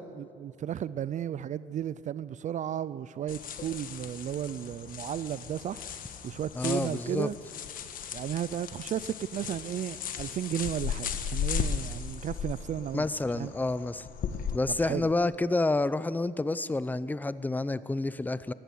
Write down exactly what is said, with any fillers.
الفراخ البانيه والحاجات دي اللي تتعمل بسرعه، وشويه فول اللي هو المعلب ده صح، وشويه اه تونه وكده. بالظبط. يعني هت- هتخشها سكه مثلا ايه ألفين جنيه ولا حاجه، عشان ايه يعني نكفي نفسنا ونعمل مثلا فاهم. اه مثلا. طب بس احنا حلو. بقى كده نروح انا وانت بس، ولا هنجيب حد معانا يكون ليه في الاكل؟